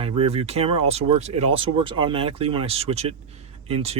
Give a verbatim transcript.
My rear view camera also works. It also works automatically when I switch it into